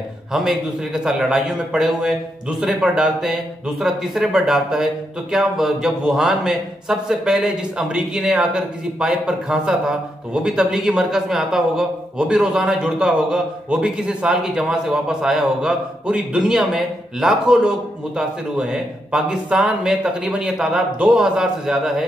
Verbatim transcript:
हम एक दूसरे के साथ लड़ाइयों में पड़े हुए हैं, दूसरे पर डालते हैं, दूसरा तीसरे पर डालता है। तो क्या जब वुहान में सबसे पहले जिस अमरीकी ने आकर किसी पाइप पर खांसा था तो वो भी तबलीगी मरकज में आता होगा, वो भी रोजाना जुड़ता होगा, वो भी किसी साल की जमा से वापस आया होगा। पूरी दुनिया में लाखों लोग मुतासिर हुए हैं, पाकिस्तान में तकरीबन ये तादाद दो हजार से ज्यादा है